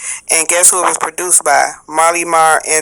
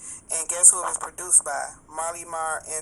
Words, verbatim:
And guess who it was produced by? Marley Marl and